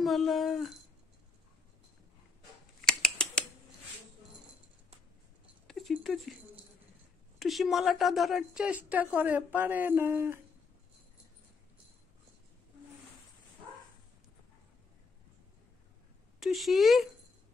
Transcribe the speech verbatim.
मला টুসি টুসি টুসি মালাটা ধরার চেষ্টা করে পারে না। টুসি